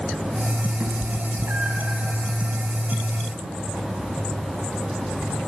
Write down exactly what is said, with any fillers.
(no speech)